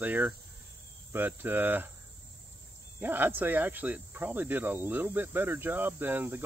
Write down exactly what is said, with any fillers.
there. But uh, yeah, I'd say actually it probably did a little bit better job than the